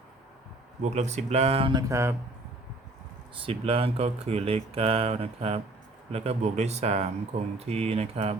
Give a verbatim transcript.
บวกหลักสิบล่างนะครับสิบล่างก็คือเลขเก้านะครับแล้วก็บวกด้วยสามคงที่นะครับ